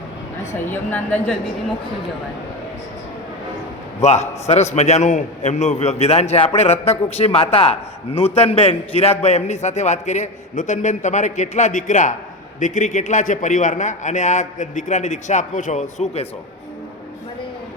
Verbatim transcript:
આ સંયમના અંદર જલ્દીથી મોક્ષી જવાય. વાહ, સરસ મજાનું એમનું વિધાન છે. આપણે રત્નકુક્ષી માતા નૂતનબેન ચિરાગભાઈ એમની સાથે વાત કરીએ. નૂતનબેન, તમારે કેટલા દીકરા દીકરી કેટલા છે પરિવારના, અને આ દીકરાની દીક્ષા આપો છો, શું કહેશો?